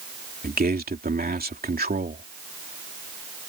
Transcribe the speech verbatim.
I gazed at the mass of control.